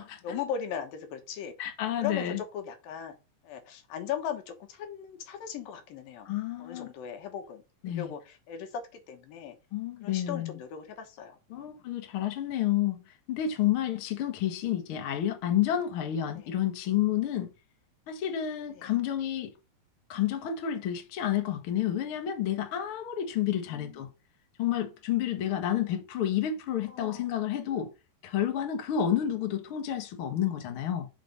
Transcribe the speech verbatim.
너무 버리면 안 돼서 그렇지 아 그러면서 네. 쪼끔 약간 예 안정감을 쪼끔 찾는 찾아진 것 같기는 해요, 어느 아. 정도의 회복은. 네. 그러려고 애를 썼기 때문에 어 그런 시도를 좀 네. 노력을 해 봤어요. 어 그래도 잘하셨네요. 근데 정말 지금 계신 이제 알려 안전 관련 네. 이런 직무는 사실은 네. 감정이 감정 컨트롤이 되게 쉽지 않을 것 같긴 해요. 왜냐하면 내가 아무리 준비를 잘해도 정말 준비를 내가 나는 백 프로 이백 프로를 했다고 어. 생각을 해도 결과는 그 어느 네. 누구도 통제할 수가 없는 거잖아요.